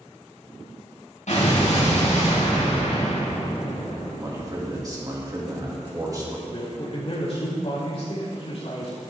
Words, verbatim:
Money for this, money for that, or swing. Ja, ik ik denk dat Super Mario iets technisch best trouwens.